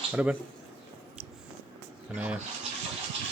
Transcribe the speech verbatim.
બરાબર. અને